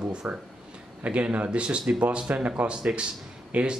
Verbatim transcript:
subwoofer. Again, uh, this is the Boston Acoustics A S